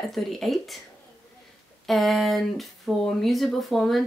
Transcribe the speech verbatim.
thirty-eight. And for music performance,